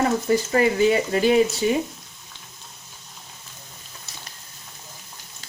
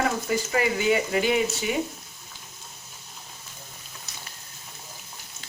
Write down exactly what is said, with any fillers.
நமக்கு fish fry ready ready ஆயிடுச்சு.